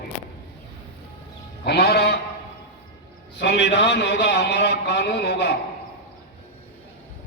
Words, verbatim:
हमारा संविधान होगा, हमारा कानून होगा,